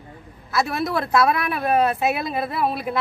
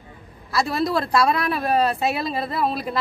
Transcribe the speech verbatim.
அது வந்து ஒரு தவறான செயலுங்கிறது அவங்களுக்கு